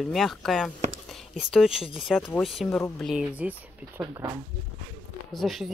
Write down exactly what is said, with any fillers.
Мягкая. И стоит шестьдесят восемь рублей. Здесь пятьсот грамм. За шестьдесят